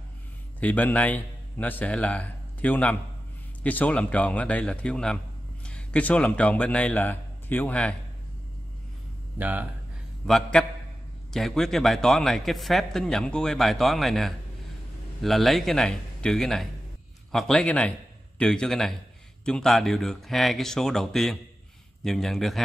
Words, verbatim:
thì bên này nó sẽ là thiếu năm. Cái số làm tròn ở đây là thiếu năm, cái số làm tròn bên đây là thiếu hai. Đó. Và cách giải quyết cái bài toán này, cái phép tính nhẩm của cái bài toán này nè, là lấy cái này trừ cái này, hoặc lấy cái này trừ cho cái này. Chúng ta đều được hai cái số đầu tiên, đều nhận được hai